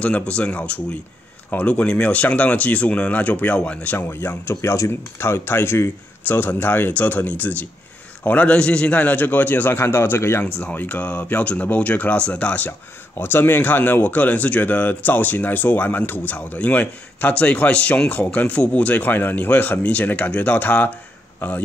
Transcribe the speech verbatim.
真的不是很好处理。哦，如果你没有相当的技术呢，那就不要玩了，像我一样，就不要去太太去折腾它，也折腾你自己。哦，那人形形态呢，就各位基本上看到这个样子哈，一个标准的 Voyager Class 的大小。哦，正面看呢，我个人是觉得造型来说我还蛮吐槽的，因为它这一块胸口跟腹部这一块呢，你会很明显的感觉到它呃